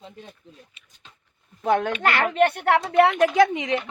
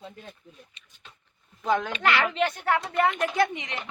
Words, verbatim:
પંદર કિલો પાલે લાડુ બેસે તો આપણે બે જગ્યા જ નહીં રે